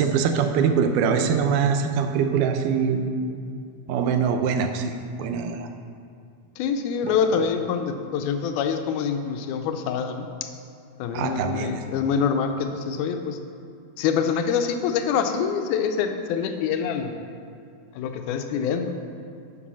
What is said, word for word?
siempre sacan películas, pero a veces nomás sacan películas así, más o menos buenas, sí, buenas. Sí, sí, luego también con, con ciertos detalles como de inclusión forzada, ¿no? También ah, también. Es muy normal que entonces, oye, pues, si el personaje es así, pues déjalo así, se, se, se le fiel al, a lo que está describiendo.